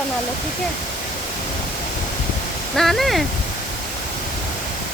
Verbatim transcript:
बना लो, ठीक है। नहाना है?